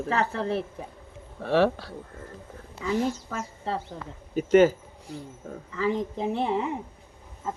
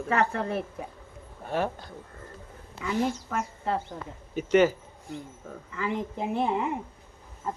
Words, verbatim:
तासाला येते आणि पाच तासाला येते आणि त्याने